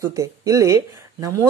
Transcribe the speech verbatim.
ಸ್ತುತೆ. ಇಲ್ಲಿ ನಮೋ